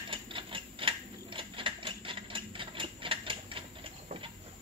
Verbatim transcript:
(no speech)